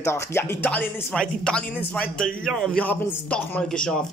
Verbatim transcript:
Ja, Italien ist weit, Italien ist weit. Ja, wir haben es doch mal geschafft.